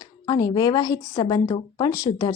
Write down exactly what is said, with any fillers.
અને વૈવાહિક સંબંધો પણ સુધરશે।